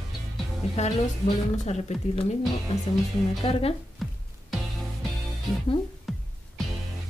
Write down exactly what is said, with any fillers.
dejarlos, volvemos a repetir lo mismo, hacemos una carga. Uh-huh.